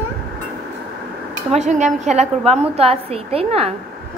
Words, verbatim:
তোমার সঙ্গে আমি খেলা করবো, আম্মু তো আছেই তাই না?